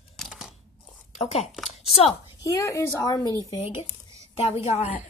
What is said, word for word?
Okay, so here is our minifig that we got